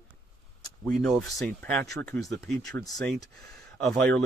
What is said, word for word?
We know of Saint Patrick, who's the patron saint of Ireland.